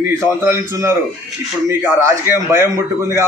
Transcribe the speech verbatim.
ఈ సంవత్సరాల నుంచి ఉన్నారు. ఇప్పుడు మీకు ఆ రాజకీయం భయం పుట్టుకుంది.